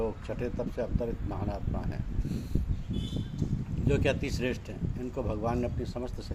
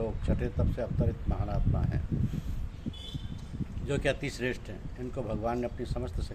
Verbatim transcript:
लोग छठे तप से अवतरित महान आत्मा हैं जो कि अति श्रेष्ठ हैं। इनको भगवान ने अपनी समस्त